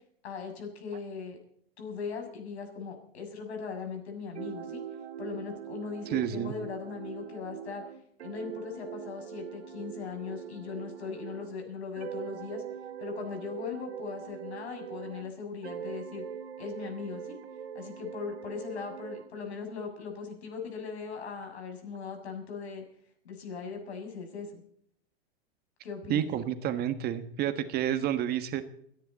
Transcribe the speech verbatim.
ha hecho que tú veas y digas como es verdaderamente mi amigo, ¿sí? Por lo menos uno dice, Sí, tengo sí. de verdad un amigo que va a estar, eh, no importa si ha pasado siete quince años y yo no estoy y no, los ve- no lo veo todos los días, pero cuando yo vuelvo puedo hacer nada y puedo tener la seguridad de decir, es mi amigo, ¿sí? Así que por, por ese lado, por, el- por lo menos lo, lo positivo que yo le veo a haberse mudado tanto de, de ciudad y de país es eso. ¿Qué Sí, opinas? completamente. Fíjate que es donde dice